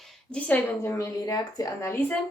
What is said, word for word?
Dzisiaj będziemy mieli reakcję analizy.